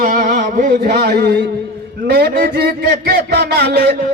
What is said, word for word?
बुझाई नोनी जी के केतना ले